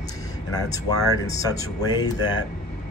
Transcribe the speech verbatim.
And it's wired in such a way that